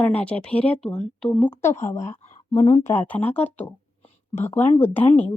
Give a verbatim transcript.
मरणाच्या फेऱ्यातून तो मुक्त व्हावा म्हणून प्रार्थना करतो. भगवान बुद्धांनी